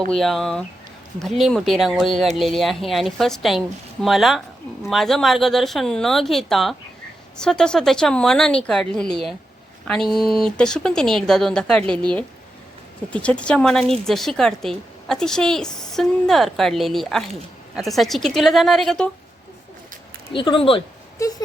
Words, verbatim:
बघूया. भल्ली मोठी रांगोळी काढलेली आहे आणि फर्स्ट टाईम मला माझं मार्गदर्शन न घेता स्वतः स्वतःच्या मनाने काढलेली आहे. आणि तशी पण तिने एकदा दोनदा काढलेली आहे. तर तिच्या तिच्या मनाने जशी काढते अतिशय सुंदर काढलेली आहे. आता सची कितवीला जाणार आहे का तू? इकडून बोल.